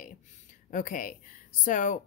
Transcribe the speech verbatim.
Okay, so